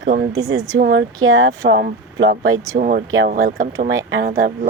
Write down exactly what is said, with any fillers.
This is Jhumur Kya from Vlog by Jhumur Kya. Welcome to my another vlog.